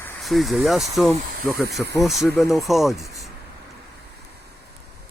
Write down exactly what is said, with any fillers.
Przyjdzie jaszcząb, trochę przeposzy, będą chodzić.